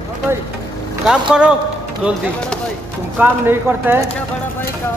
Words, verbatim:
काम करो जल्दी, तुम काम नहीं करते हैं।